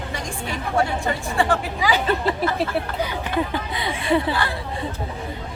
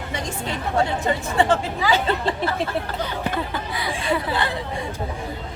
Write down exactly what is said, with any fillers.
Nag-escape ako ng church namin.